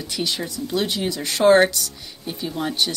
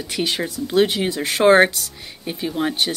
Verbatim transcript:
T-shirts and blue jeans or shorts. If you want just